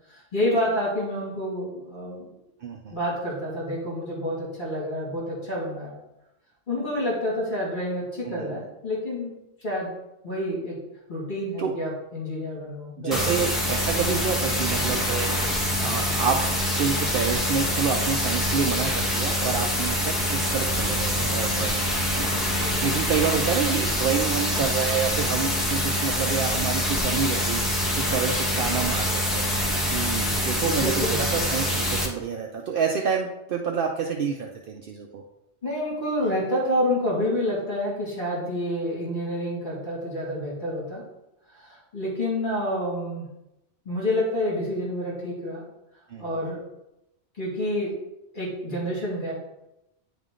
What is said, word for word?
यही बात आके मैं उनको अ, हुँ, हुँ। बात करता था, देखो मुझे बहुत अच्छा लग रहा है, बहुत अच्छा बन रहा है। उनको भी लगता था शायद ड्राइंग अच्छी कर रहा हुँ। है, लेकिन शायद वही एक रूटीन है तो कि आप इंजीनियर बनो बस। जैसे ऐसा कभी हुआ था कि मतलब अ, आपके उनके पेरेंट्स ने चलो आपने साइंस के लिए मना कर दिया पर आप मतलब उस तरफ चले गए अ, ड्राइंग में, है ना? लेकिन कई बार होता है ना कि ड्राइंग मन कर रहा है या फिर हम उसमें कुछ मतलब या हमारी कोई कमी रह गई, तो पेरेंट्स कुछ ताना मार देते हैं कि देखो मैंने तो बोला था साइंस लेते तो बढ़िया रहता। तो ऐसे टाइम पे मतलब आप कैसे डील करते थे इन चीज़ों को? नहीं, उनको रहता था और उनको अभी भी लगता है कि शायद ये इंजीनियरिंग करता तो ज़्यादा बेहतर होता। लेकिन अम, मुझे लगता है ये डिसीज़न मेरा ठीक रहा हुँ, हुँ। और क्योंकि एक जनरेशन गैप